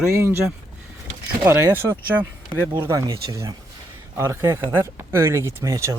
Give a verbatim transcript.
Buraya ineceğim. Şu araya sokacağım ve buradan geçireceğim. Arkaya kadar öyle gitmeye çalışacağım.